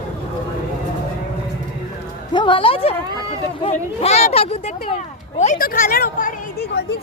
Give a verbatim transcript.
ভালো আছে? হ্যাঁ ঠাকুর দেখতে পাই। ওই তো খালের ওপারে, এই দিক ওই দিক